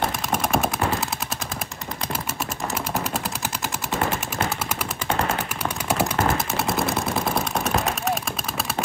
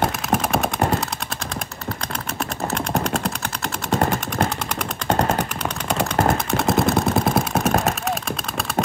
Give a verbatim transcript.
(no speech)